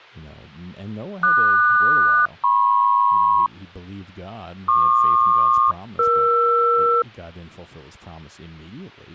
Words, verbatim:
You know, and Noah had to wait a while. You know, he, he believed God, and he had faith in God's promise, but it, God didn't fulfill his promise immediately.